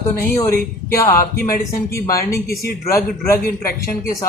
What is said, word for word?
तो नहीं हो रही, क्या आपकी मेडिसिन की बाइंडिंग किसी ड्रग ड्रग इंट्रैक्शन के साथ